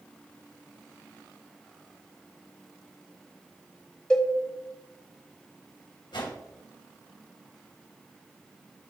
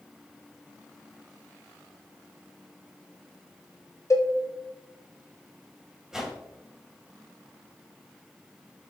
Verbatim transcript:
(no speech)